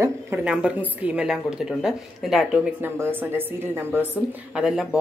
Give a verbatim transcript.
ഒരു numbering scheme എല്ലാം കൊടുത്തിട്ടുണ്ട്. ഇതിൻ്റെ അറ്റോമിക് നമ്പേഴ്സും അതിൻ്റെ സീരിയൽ നമ്പേഴ്സും അതെല്ലാം